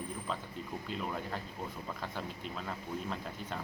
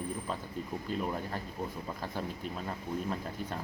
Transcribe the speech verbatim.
วิรุปัสสติคุปพิโลราชคาหิโกโสปคัสสมิติวนาปุริมันกัทิสัง